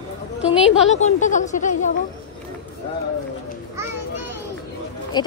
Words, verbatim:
তুমি বলো কোনটা, তাহলে সেটাই যাবো।